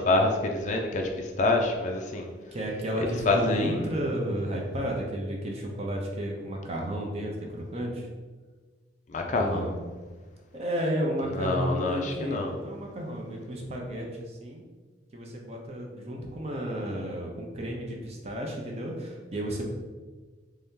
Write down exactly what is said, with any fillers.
barras que eles vendem, que é de pistache, mas assim, que é aquela eles que fazem ultra hypada, aquele, aquele chocolate que é com macarrão dentro, que é crocante. macarrão. É, é um Não, macarrão não, acho que que não. é um macarrão, meio que um espaguete assim, que você bota junto com uma com creme de pistache, entendeu? E aí você